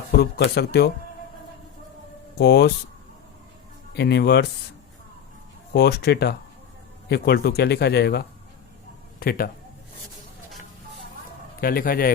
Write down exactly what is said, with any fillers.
Proof कर सकते हो। Cos inverse cos theta equal to क्या लिखा जाएगा, थीटा। क्या लिखा जाएगा?